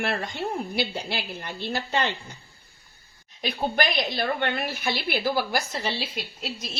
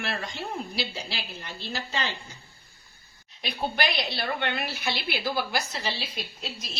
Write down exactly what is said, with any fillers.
الرحمن الرحيم. نبدأ نعجن العجينة بتاعتنا. الكوباية الا ربع من الحليب يا دوبك بس غلفت الدقيق